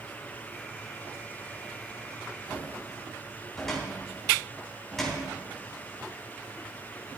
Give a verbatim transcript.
(no speech)